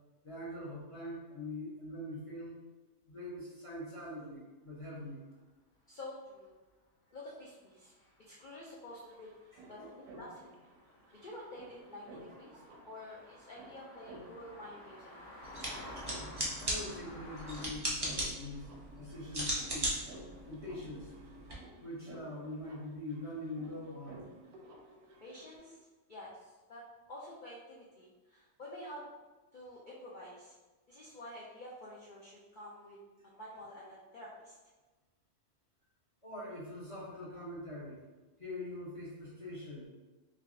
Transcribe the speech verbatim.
The angel of a plant, and, we, and when we fail, blames sign silently but heavily. So true. Look at this piece. It's clearly supposed to look, but it doesn't. Did you rotate it ninety degrees? Or is idea playing cruel mind games anymore? Everything that is assistance, mutations, which uh, we might be running low on. Patience? Yes, but also creativity. We may have to improvise. This is why idea furniture should come with a manual and a therapist. Or a philosophical commentary. Here you will face frustration,